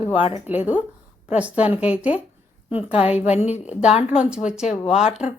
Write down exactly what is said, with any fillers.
వాడట్లేదు ప్రస్తుతానికైతే. ఇంకా ఇవన్నీ దాంట్లోంచి వచ్చే వాటర్